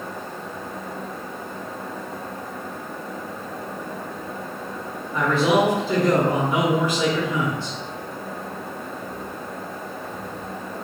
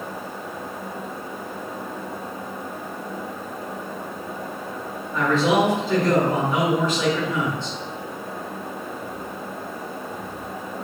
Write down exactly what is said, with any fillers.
I resolved to go on no more sacred hunts.